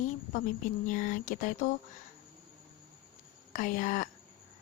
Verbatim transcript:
pemimpinnya kita itu kayak